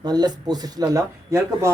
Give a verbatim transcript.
നല്ല പൊസിഷനല്ല ഇയാൾക്ക്